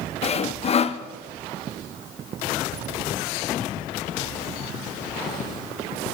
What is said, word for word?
(no speech)